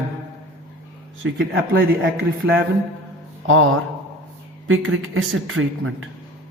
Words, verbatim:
So you can apply the acreflavin or picric acid treatment.